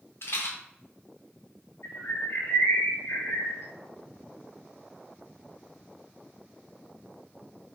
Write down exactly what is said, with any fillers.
(no speech)